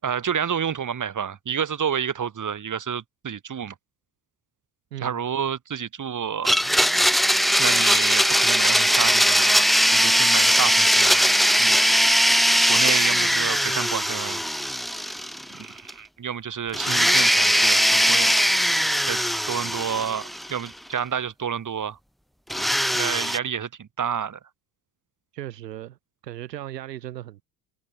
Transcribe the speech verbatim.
呃，就两种用途嘛，买房，一个是作为一个投资，一个是自己住嘛。假如自己住，那你不可能买很大的，你就去买个大城市啊。国内要么是北上广深，要么就是新一线城市很贵，在多伦多，要么加拿大就是多伦多，呃，压力也是挺大的。确实，感觉这样压力真的很